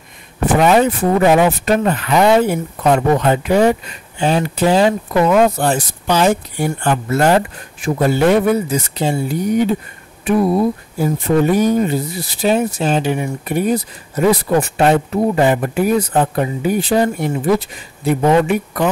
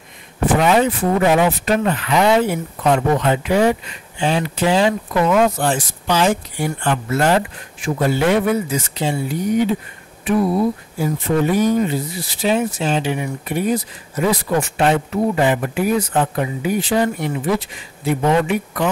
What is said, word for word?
Fried food are often high in carbohydrate and can cause a spike in a blood sugar level. This can lead to insulin resistance and an increased risk of type two diabetes, a condition in which the body